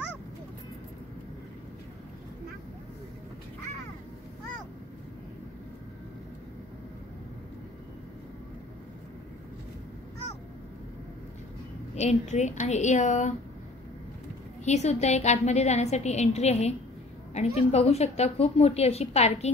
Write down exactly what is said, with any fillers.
entry आणि ही सुद्धा एक आतमध्ये जाण्यासाठी एंट्री आहे आणि तुम्ही बघू शकता खूप मोठी अशी पार्किंग